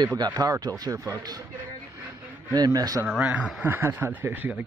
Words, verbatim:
People got power tools here, folks. They ain't messing around. I thought they were gonna